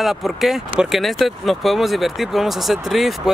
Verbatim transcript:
¿Por qué? Porque en esto nos podemos divertir, podemos hacer drift,